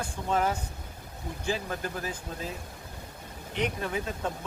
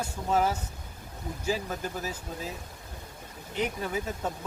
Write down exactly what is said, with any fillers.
सुमारास उज्जैन मध्य प्रदेशमध्ये एक नव्हे तर तब्बल